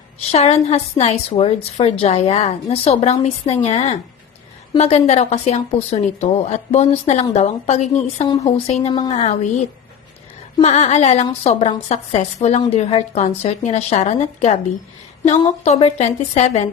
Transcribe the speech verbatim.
Sharon has nice words for Jaya na sobrang miss na niya. Maganda raw kasi ang puso nito at bonus na lang daw ang pagiging isang mahusay na mga awit. Maaalalang sobrang successful ang Dear Heart concert ni na Sharon at Gabby noong October twenty-seventh,